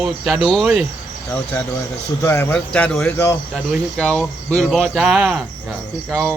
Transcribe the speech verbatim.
จ่าโดยเก่าจ่าโดยสุดท้ายมันจ่าโดยเก่าจ่าโดยคือเก่าบืนบ่จ้าคือเก่า